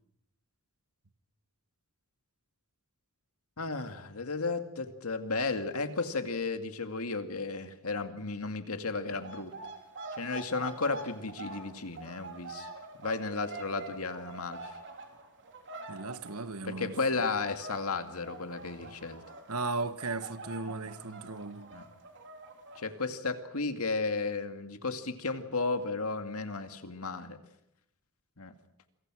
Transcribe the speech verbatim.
Ah, da- da- da- da- da- bello, è questa che dicevo io che era- mi- non mi piaceva, che era brutta. Ce ne sono ancora più vicini, vicine, eh, ho visto. Vai nell'altro lato di Amalfi, Nell'altro lato di perché Amalfi. quella è San Lazzaro, quella che hai scelto. Ah, ok, ho fatto io male il controllo. Eh. C'è questa qui che gli costicchia un po', però almeno è sul mare. Eh.